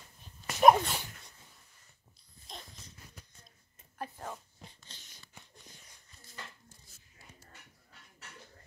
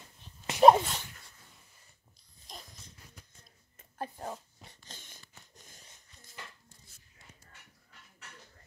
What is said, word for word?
I fell.